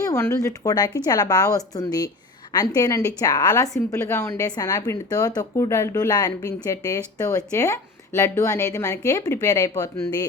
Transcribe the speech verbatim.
ఉండలు చుట్టుకోవడానికి చాలా బాగా వస్తుంది. అంతేనండి, చాలా సింపుల్గా ఉండే శనగపిండితో తొక్కు లడ్డూలా అనిపించే టేస్ట్తో వచ్చే లడ్డు అనేది మనకి ప్రిపేర్ అయిపోతుంది.